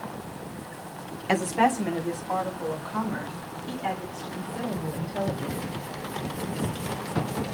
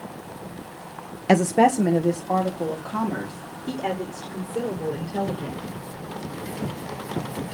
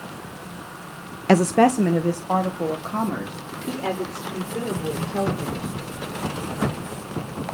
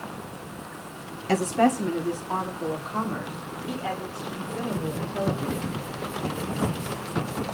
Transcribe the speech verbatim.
As a specimen of this article of commerce, see as its considerable intelligence.